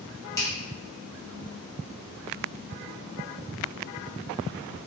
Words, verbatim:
(no speech)